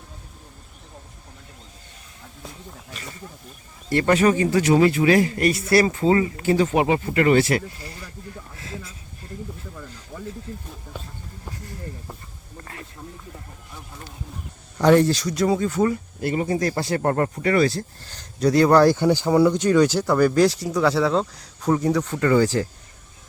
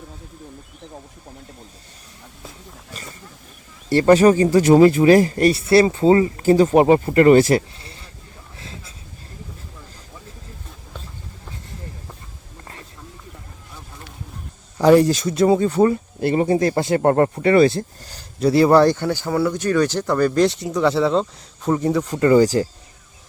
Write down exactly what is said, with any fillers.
এ পাশেও কিন্তু জমি জুড়ে এই সেম ফুল কিন্তু পরপর ফুটে রয়েছে। আর এই যে সূর্যমুখী ফুল এগুলো কিন্তু এ পাশে পরপর ফুটে রয়েছে, যদিও বা এখানে সামান্য কিছুই রয়েছে, তবে বেশ কিন্তু গাছে দেখো ফুল কিন্তু ফুটে রয়েছে।